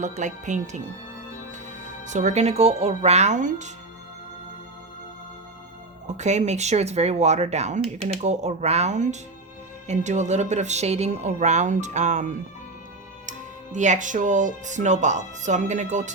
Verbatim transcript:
look like painting. So we're gonna go around. Okay, make sure it's very watered down. You're gonna go around and do a little bit of shading around um, the actual snowball. So I'm gonna go to